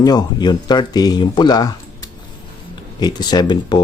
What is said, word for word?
nyo yung thirty, yung pula eighty-seven